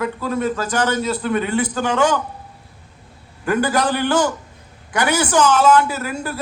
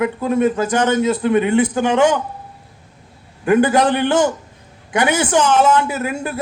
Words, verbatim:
పెట్టుకుని మీరు ప్రచారం చేస్తూ మీరు ఇల్లు ఇస్తున్నారో రెండు గదులు ఇల్లు కనీసం అలాంటి రెండు